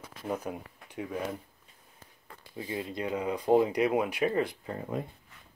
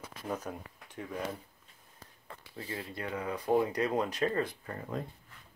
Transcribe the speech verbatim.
nothing too bad. We could get a folding table and chairs apparently.